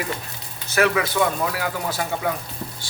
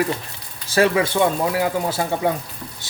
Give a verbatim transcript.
Silver Swan, mo ni nga itong mga sangkap lang.